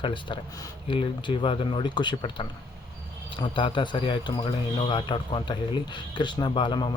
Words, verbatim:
ಕಳಿಸ್ತಾರೆ. ಇಲ್ಲಿ ಜೀವ ಅದನ್ನು ನೋಡಿ ಖುಷಿ ಪಡ್ತಾನೆ. ತಾತ ಸರಿ ಆಯಿತು ಮಗಳೇ ಇನ್ನೋಗಿ ಆಟ ಆಡ್ಕೊ ಅಂತ ಹೇಳಿ ಕೃಷ್ಣ ಬಾಲಮ್ಮ